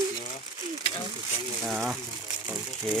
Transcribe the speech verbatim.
โอเค